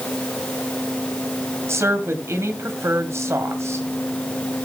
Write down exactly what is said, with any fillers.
Serve with any preferred sauce.